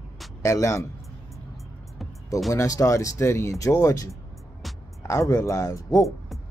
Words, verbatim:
Atlanta. But when I started studying Georgia, I realized, whoa,